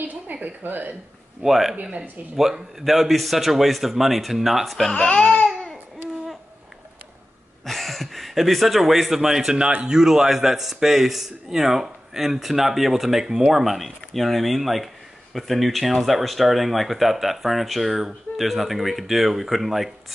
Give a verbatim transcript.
You technically could. What? It could be a meditation what? room. That would be such a waste of money to not spend that money. It'd be such a waste of money to not utilize that space, you know, and to not be able to make more money. You know what I mean? Like, with the new channels that we're starting, like without that furniture, there's nothing that we could do. We couldn't like